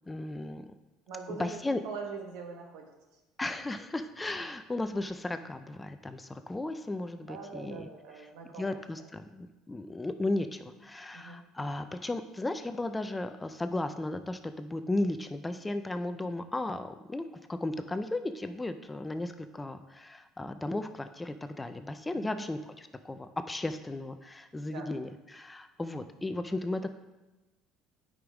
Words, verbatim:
М, Могу даже бассейн предположить, где вы находитесь. у нас выше сорока бывает, там сорок восемь, может быть, и Да-да-да, такая делать знакомая просто, цифра. м, ну ну, нечего. Мгм. А, причем, ты знаешь, я была даже, э, согласна на то, что это будет не личный бассейн прямо у дома, а, ну, в каком-то комьюнити будет, э, на несколько, а, домов, квартир и так далее бассейн. Я вообще не Мгм. против такого общественного Да. заведения. Вот, и, в общем-то, мы этот